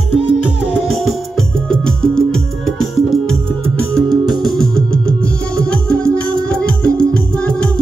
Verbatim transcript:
(no speech)